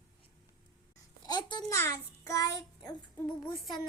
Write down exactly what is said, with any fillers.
Ito na, kahit bubusan na